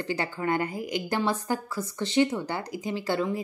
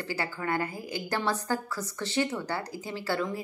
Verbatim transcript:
दाखवणार आहे. एकदम मस्त खुसखुशीत होतात. इथे मी करून